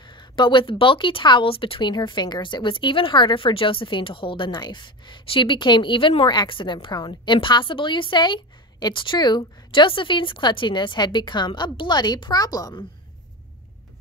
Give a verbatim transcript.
But with bulky towels between her fingers, it was even harder for Josephine to hold a knife. She became even more accident-prone. Impossible, you say? It's true. Josephine's klutziness had become a bloody problem.